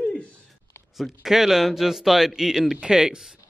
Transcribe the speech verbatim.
So Kaylin just started eating the cakes.